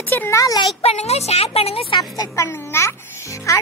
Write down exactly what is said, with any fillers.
பிடிச்சிருந்தா லைக் பண்ணுங்க, ஷேர் பண்ணுங்க, சப்ஸ்கிரைப் பண்ணுங்க.